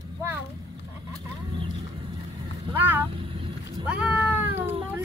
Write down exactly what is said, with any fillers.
Wow. Wow. Wow.